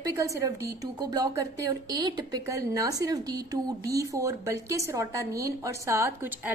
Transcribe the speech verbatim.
typical सिर्फ D to को block करते हैं और ए टिपिकल ना सिर्फ डी टू, डी फोर बल्कि सेरोटोनिन और साथ कुछ